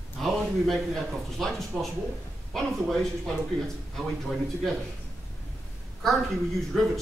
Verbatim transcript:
How do we make the aircraft as light as possible? One of the ways is by looking at how we join it together. Currently we use rivets